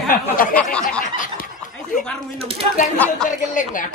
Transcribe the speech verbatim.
Ay, sino baru minum sih? Kan dia tergeleng nah.